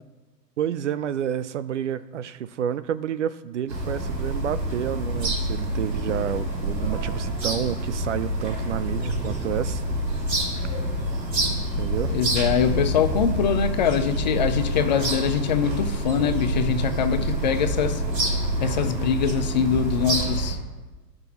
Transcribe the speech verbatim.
Pois é, mas essa briga, acho que foi a única briga dele foi essa do Mbappé. Eu não lembro se ele teve já alguma tipo assim tão que saiu tanto na mídia quanto essa. Entendeu? Pois é, aí o pessoal comprou, né, cara? A gente, a gente que é brasileiro, a gente é muito fã, né, bicho? A gente acaba que pega essas, essas brigas assim do, dos nossos